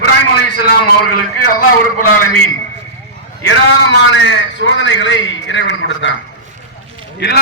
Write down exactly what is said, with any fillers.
இப்ராஹிம் அலைஹிஸ்ஸலாம் அவர்களுக்கு அல்லாஹ் ரப்பல் ஆலமீன் ஏராளமான சோதனைகளை இறைவன் கொடுத்தான்.